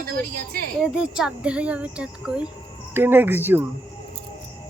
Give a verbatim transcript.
এদের চাঁদ দেখা যাবে, চাঁদ কই টেন এক্স জুম।